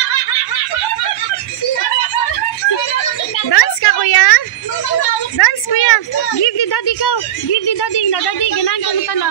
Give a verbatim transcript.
Dance ka, kuya? Dance, kuya. Give the daddy ka. Give the daddy. Na daddy, ginaan ko na